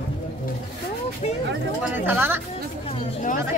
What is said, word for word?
Buenas ensaladas.